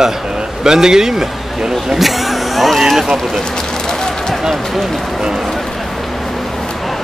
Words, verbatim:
Evet. Ben de geleyim mi? Gel hocam. Ama yeni kapıda.